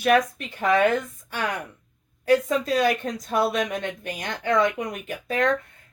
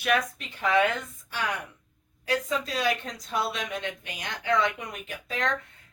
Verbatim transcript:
just because um, it's something that I can tell them in advance, or like when we get there.